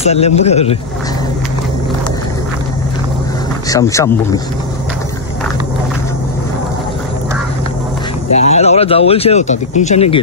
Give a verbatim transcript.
Salam bagaimana? Sam-sam bumi. Ya, orang jauh sih, tapi kung sana